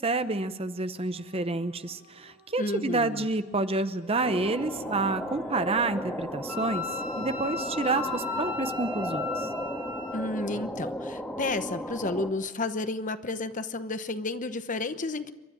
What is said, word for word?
Percebem essas versões diferentes. Que Uhum. atividade pode ajudar eles a comparar interpretações e depois tirar suas próprias conclusões? Hum, então, peça para os alunos fazerem uma apresentação defendendo diferentes